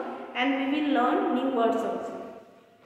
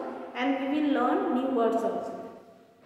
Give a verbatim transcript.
and we will learn new words also.